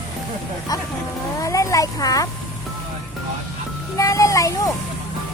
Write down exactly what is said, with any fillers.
เล่นอะไรครับพี่น่าเล่นอะไรลูก